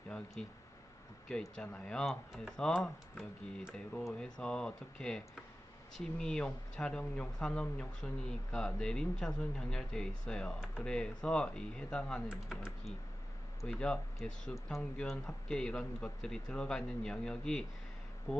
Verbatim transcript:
여기 묶여 있잖아요. 해서 여기대로 해서 어떻게 취미용, 촬영용, 산업용 순이니까 내림차순 정렬되어 있어요. 그래서 이 해당하는 여기 보이죠? 개수, 평균, 합계 이런 것들이 들어가 있는 영역이